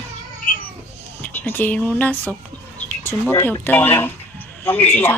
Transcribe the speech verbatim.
mà chị luôn đã sụp chúng một hiệu tơ chị cho